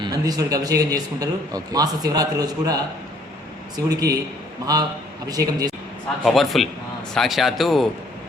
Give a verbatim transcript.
నందీశ్వరుడికి అభిషేకం చేసుకుంటారు. మాస శివరాత్రి రోజు కూడా శివుడికి మహా అభిషేకం చేసి పవర్ఫుల్ సాక్షాత్తు